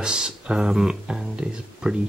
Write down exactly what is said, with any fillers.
um, and is pretty